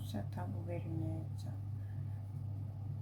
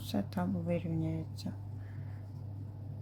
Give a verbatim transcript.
Все, та вирівняється.